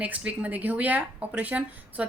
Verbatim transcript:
Next वीकमध्ये घेऊया operation. So